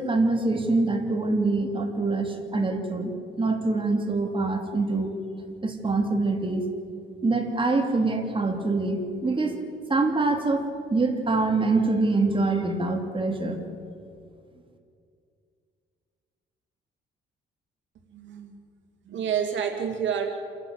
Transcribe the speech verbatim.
Conversation that told me not to rush adulthood, not to run so fast into responsibilities that I forget how to live. Because some parts of youth are meant to be enjoyed without pressure. Yes, I think you are.